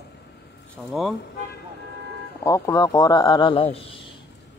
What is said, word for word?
Salom. Oq va qora aralash.